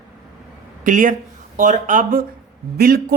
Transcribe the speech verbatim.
Clear. और अब बिल्कुल